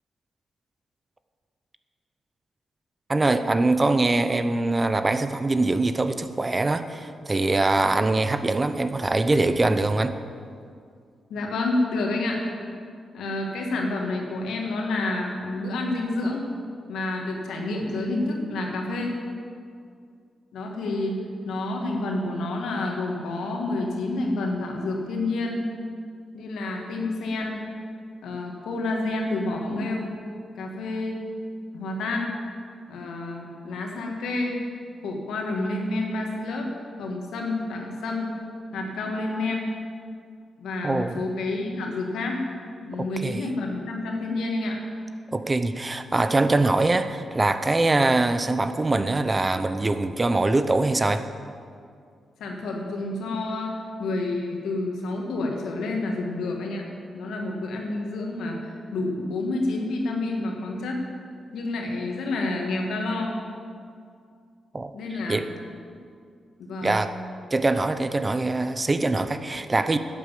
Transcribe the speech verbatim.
Anh ơi, anh có nghe em là bán sản phẩm dinh dưỡng gì tốt cho sức khỏe đó, thì à, anh nghe hấp dẫn lắm, em có thể giới thiệu cho anh được không anh? Dạ vâng, được anh ạ. Ờ, cái sản phẩm này của em nó là bữa ăn dinh dưỡng mà được trải nghiệm dưới hình thức là cà phê. Đó thì nó thành phần của nó là gồm có mười chín thành phần thảo dược thiên nhiên như là tim sen, ờ, collagen từ vỏ hồng eo, cà phê hòa tan, ờ, lá sa kê, khổ qua rừng lên men bacillus, hồng sâm, đẳng sâm, hạt cau lên men và một Ồ, số cái thảo dược khác. Ừ, ok, mười chín thành phần một trăm phần trăm thiên nhiên anh ạ. ok nhỉ. À, cho anh cho anh hỏi á, là cái à, sản phẩm của mình á, là mình dùng cho mọi lứa tuổi hay sao em? Sản phẩm dùng cho người từ sáu tuổi trở lên là dùng được anh ạ. Nó là một bữa ăn dinh dưỡng mà đủ bốn mươi chín vitamin và khoáng chất nhưng lại rất là nghèo calo. Ồ, Nên là vậy, vâng. dạ, cho cho anh hỏi, cho cho anh hỏi, à, xí cho anh hỏi cái là cái